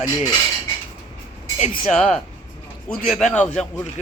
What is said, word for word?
Ali. Hepsi ha. O diyor ben alacağım kırk